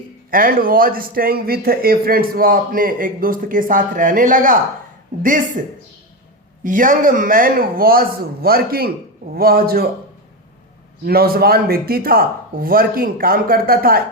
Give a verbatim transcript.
And was staying with A friends, वह अपने एक दोस्त के साथ रहने लगा। This young man was working, वह जो नौजवान व्यक्ति था वर्किंग काम करता था